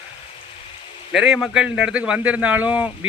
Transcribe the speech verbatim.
நிறைய மக்கள் இந்த இடத்துக்கு வந்திருந்தாலும்